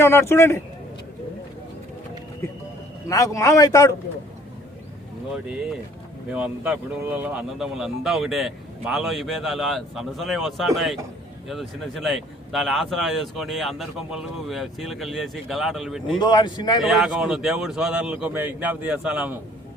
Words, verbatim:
ఉన్నాడు చూడండి, నాకు మామ అవుతాడు. ఇంకోటి మేమంతా కుటుంబంలో అన్నదమ్ములు అంతా ఒకటే, మాలో విభేదాలు సమస్యలే వస్తున్నాయి ఏదో చిన్న చిన్నవి, దాన్ని ఆసరా చేసుకొని అందరి కొమ్మలకు చీలికలు చేసి గలాటలు పెట్టి దేవుడి సోదరులకు మేము విజ్ఞప్తి చేస్తున్నాము.